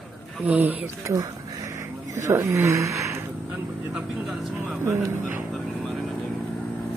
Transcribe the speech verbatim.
Itu soalnya. Ya, tapi enggak semua, banyak juga dokter yang kemarin ada yang